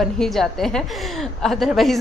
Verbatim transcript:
बन ही जाते हैं, अदरवाइज